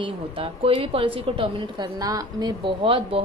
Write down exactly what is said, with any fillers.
नहीं होता। कोई भी पॉलिसी को टर्मिनेट करना में बहुत बहुत